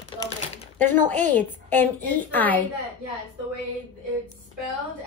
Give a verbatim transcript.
Oh, there's no A. It's M E I. It's the way that, yeah, it's the way it's spelled.